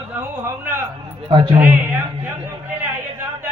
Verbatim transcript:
પાછું